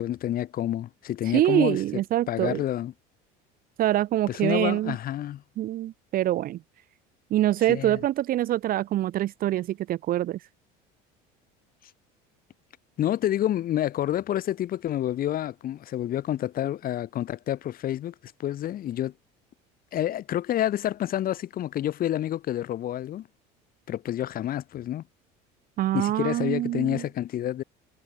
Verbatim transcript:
no tenía cómo. Si tenía cómo Sí, este, exacto. O pagarlo, sea, era como pues que uno va, ven, ajá, mm, pero bueno. Y no sé, sí. tú de pronto tienes otra, como otra historia así que te acuerdes. No, te digo, me acordé por este tipo que me volvió a, como- se volvió a contactar, a contactar por Facebook después de, y yo eh, creo que ha de estar pensando así como que yo fui el amigo que le robó algo, pero pues yo jamás, pues no, ni siquiera Ah, sabía que tenía esa cantidad